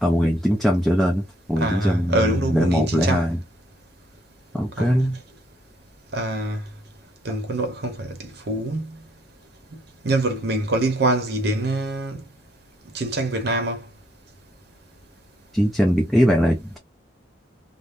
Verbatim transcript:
ở một nghìn chín trăm trở lên, một nghìn chín trăm à, ờ, đúng đúng lẻ một, lẻ hai. Ok. À, từng quân đội không phải là tỷ phú. Nhân vật mình có liên quan gì đến uh, chiến tranh Việt Nam không? Chiến tranh Việt, ý bạn là